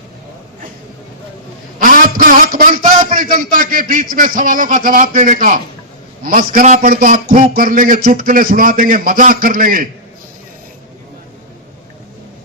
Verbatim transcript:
आपका हक बनता है अपनी जनता के बीच में सवालों का जवाब देने का। मस्करापन तो आप खूब कर लेंगे, चुटकुले सुना देंगे, मजाक कर लेंगे।